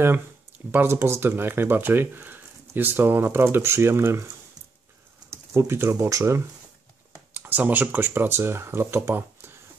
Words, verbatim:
Bardzo pozytywne, jak najbardziej. Jest to naprawdę przyjemny pulpit roboczy. Sama szybkość pracy laptopa